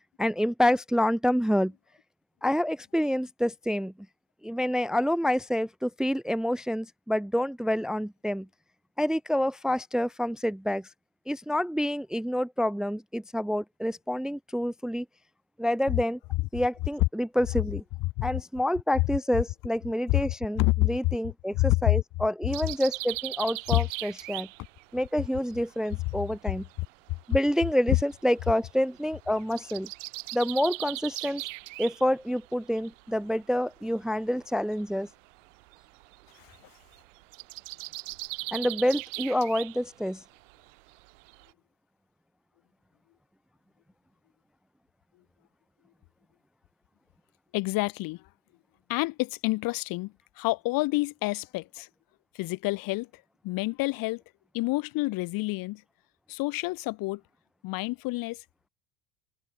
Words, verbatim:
and impacts long term health. I have experienced the same. When I allow myself to feel emotions but don't dwell on them, I recover faster from setbacks. It's not being ignored problems, it's about responding truthfully rather than reacting repulsively. And small practices like meditation, breathing, exercise, or even just stepping out for fresh air make a huge difference over time. Building resilience like uh, strengthening a muscle. The more consistent effort you put in, the better you handle challenges and the better you avoid the stress. Exactly. And it's interesting how all these aspects physical health, mental health, emotional resilience, social support, mindfulness